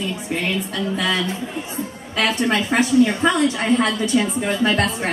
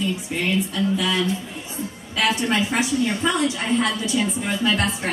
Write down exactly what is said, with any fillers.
experience. And then after my freshman year of college, I had the chance to go with my best friend.